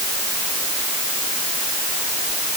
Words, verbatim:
(no speech)